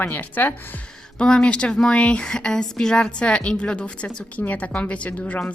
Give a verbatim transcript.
panierce, bo mam jeszcze w mojej spiżarce i w lodówce cukinię taką, wiecie, dużą